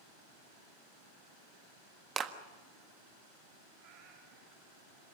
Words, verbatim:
(no speech)